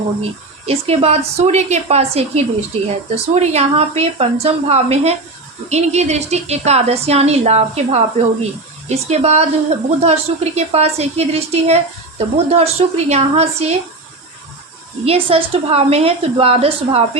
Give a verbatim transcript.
होगी। इसके बाद सूर्य के पास एक ही दृष्टि है, तो सूर्य यहाँ पे पंचम भाव में है, इनकी दृष्टि एकादश यानी लाभ के भाव पे होगी। इसके बाद बुध और शुक्र के पास एक ही दृष्टि है, तो बुध और शुक्र यहाँ से ये षष्ठ भाव में है, तो द्वादश भाव पे